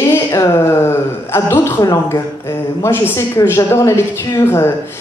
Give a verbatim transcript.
et euh, à d'autres langues. Euh, moi, je sais que j'adore la lecture. Euh,